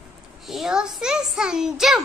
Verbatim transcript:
यो से संजम।